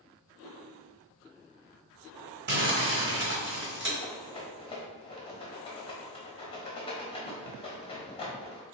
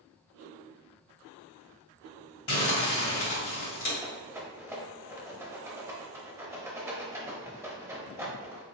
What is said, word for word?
(no speech)